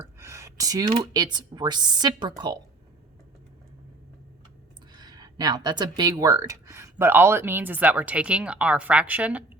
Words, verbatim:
to its reciprocal. Now, that's a big word, but all it means is that we're taking our fraction